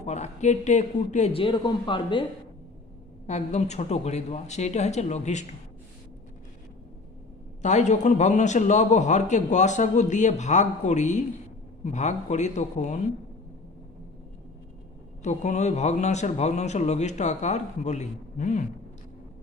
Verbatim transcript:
করা, কেটে কুটে যেরকম পারবে একদম ছোট করে দেওয়া, সেইটা হচ্ছে লঘিষ্ঠ। তাই যখন ভগ্নাংশের লব ও হরকে গসাগু দিয়ে ভাগ করি ভাগ করি তখন তখন ওই ভগ্নাংশের ভগ্নাংশ লঘিষ্ঠ আকার বলি। হুম